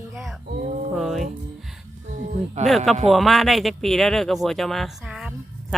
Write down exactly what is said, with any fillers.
แล้วโอ้ยเลิกกับผัวมาได้จักปีแล้วเลิกกับผัวเจ้ามาสาม